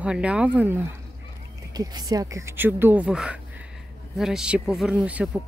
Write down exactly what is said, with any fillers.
Галявина таких всяких чудових. Зараз ще повернуся по